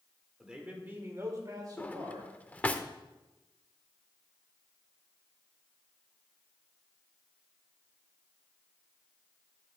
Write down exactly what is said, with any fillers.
But they've been beating those bats so hard.